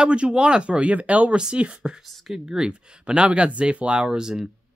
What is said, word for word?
would you want to throw? You have L receivers. Good grief. But now we got Zay Flowers and